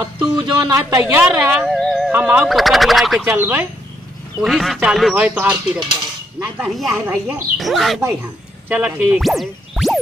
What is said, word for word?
तू जवन आज तैयार रहा हम आओ तो कल लिया के चलबे वहीं से चालू है तोहार तीरथ नहीं बढ़िया है भैया चलबे हम चलो ठीक है।